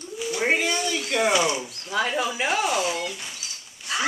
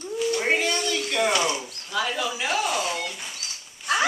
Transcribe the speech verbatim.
Where did Ellie go? I don't know.